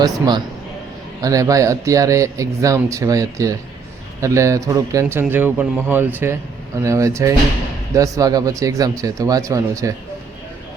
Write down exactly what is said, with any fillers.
બસમાં. અને ભાઈ અત્યારે એક્ઝામ છે ભાઈ અત્યારે, એટલે થોડુંક ટેન્શન જેવું પણ માહોલ છે. અને હવે જઈને દસ વાગ્યા પછી એક્ઝામ છે તો વાંચવાનું છે.